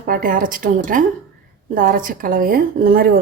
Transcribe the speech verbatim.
காட்டி அரைச்சிட்டு வந்துட்டேன். இந்த அரைச்ச கலவையை இந்த மாதிரி ஒரு